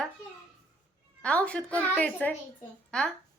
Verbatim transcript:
औषध कोण प्यायचंय? हा